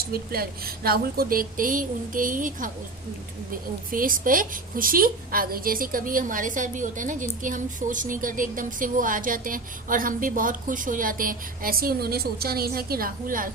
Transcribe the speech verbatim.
With Rahul को देखते ही उनके ही फेस पे खुशी आ गई। जैसे कभी हमारे साथ भी होता है ना, जिनकी हम सोच नहीं करते एकदम से वो आ जाते हैं और हम भी बहुत खुश हो जाते हैं। ऐसे ही उन्होंने सोचा नहीं था कि राहुल